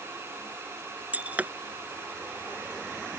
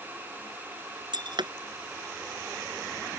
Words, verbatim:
(no speech)